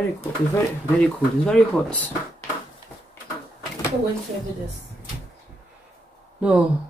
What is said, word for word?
Very cold. It's very, very cold. It's very hot. I went to this. No.